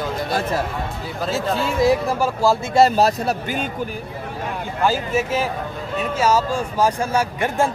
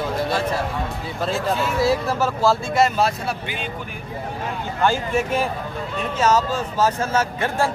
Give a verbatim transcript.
अच्छा ये चीज एक नंबर क्वालिटी का है माशाल्लाह। बिल्कुल हाइट देखें इनकी आप माशाल्लाह गर्दन